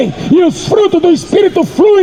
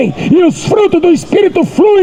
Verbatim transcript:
e os frutos do Espírito fluem